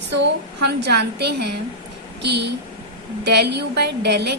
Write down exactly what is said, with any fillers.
सो so, हम जानते हैं कि डेल यू बाई डेल